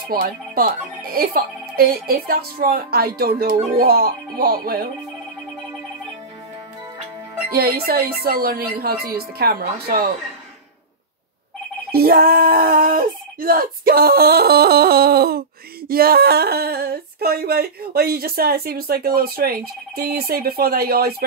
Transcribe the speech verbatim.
one. But if I, if that's wrong, I don't know what what will. Yeah, you say he's still learning how to use the camera, so yes, let's go. Yes, Chloe, what, what you just said seems like a little strange. Didn't you say before that you always